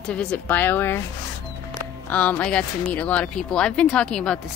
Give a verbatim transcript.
to visit BioWare. Um, I got to meet a lot of people. I've been talking about this